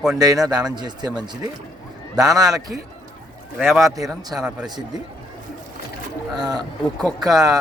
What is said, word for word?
పండైనా దానం చేస్తే మంచిది. దానాలకి రేవా తీరం చాలా ప్రసిద్ధి. ఒక్కొక్క